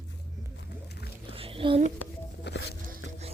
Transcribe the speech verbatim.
Lan.